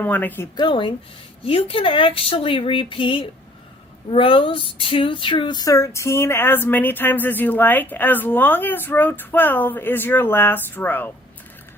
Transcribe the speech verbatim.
want to keep going, you can actually repeat rows two through thirteen as many times as you like, as long as row twelve is your last row.